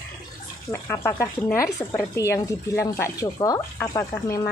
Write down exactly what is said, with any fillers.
Apakah benar seperti yang dibilang Pak Joko? Apakah memang